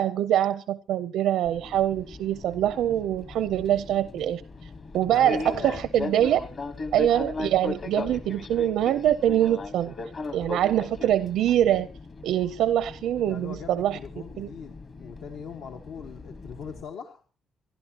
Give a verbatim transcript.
جوزي قعد فترة كبيرة يحاول فيه يصلحه والحمد لله اشتغل في الآخر. وبقى أكتر حاجة تضايق، أيوة يعني جاب لي تليفون النهاردة تاني يوم اتصلح، يعني قعدنا فترة كبيرة يصلح فيه يعني هو جاب وبيصلح لك فيه تليفون كل- جديد وتاني يوم على طول التليفون اتصلح؟